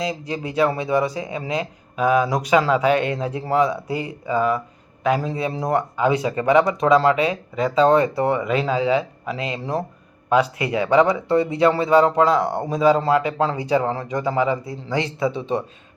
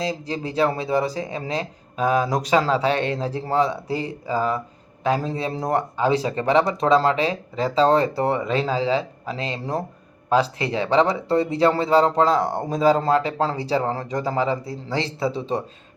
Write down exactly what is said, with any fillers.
જે બીજા ઉમેદવારો છે એમને નુકસાન ના થાય એ નજીકમાંથી ટાઈમિંગ એમનું આવી શકે, બરાબર. થોડા માટે રહેતા હોય તો રહી ના જાય અને એમનું પાસ થઈ જાય, બરાબર. તો એ બીજા ઉમેદવારો પણ ઉમેદવારો માટે પણ વિચારવાનું, જો તમારાથી નહીં જ થતું તો